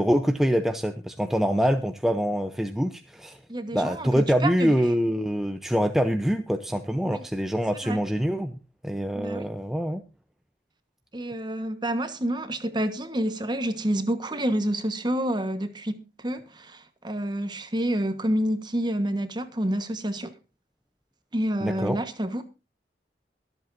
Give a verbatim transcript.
recôtoyer la personne. Parce qu'en temps normal, bon, tu vois, avant euh, Facebook, Il y a des gens bah, que t'aurais tu perds de perdu, vue. euh, tu l'aurais perdu de vue, quoi, tout simplement, alors que Oui, c'est des gens c'est vrai. absolument géniaux. Et Bah oui. euh, ouais, ouais. Et euh, bah moi sinon, je t'ai pas dit, mais c'est vrai que j'utilise beaucoup les réseaux sociaux euh, depuis peu. Euh, je fais euh, community manager pour une association. Et euh, là, D'accord. je t'avoue.